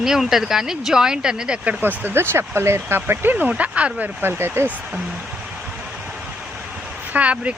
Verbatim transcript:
అన్నీ ఉంటుంది కానీ జాయింట్ అనేది ఎక్కడికి వస్తుందో చెప్పలేరు కాబట్టి నూట అరవై రూపాయలకి అయితే ఇస్తున్నాను. ఫ్యాబ్రిక్